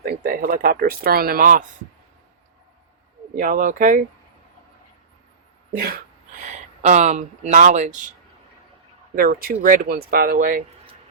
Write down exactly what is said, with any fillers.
I think the helicopter's throwing them off. Y'all okay? um, knowledge. There were two red ones, by the way.